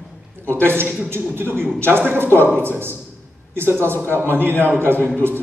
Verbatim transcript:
Но те всички отидоха и участваха в този процес. И след това се казва, ма ние нямаме, казва, индустрия.